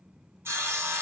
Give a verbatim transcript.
(no speech)